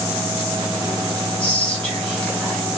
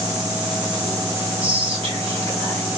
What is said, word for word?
Straight line.